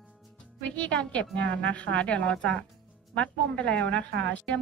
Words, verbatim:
วิธีการเก็บงานนะคะเดี๋ยวเราจะมัดปมไปแล้วนะคะเชื่อม